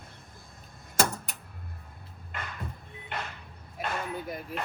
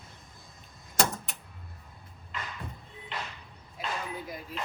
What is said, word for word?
এখন আমি